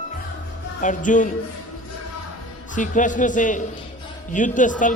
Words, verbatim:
अर्जुन श्री कृष्ण से युद्ध स्थल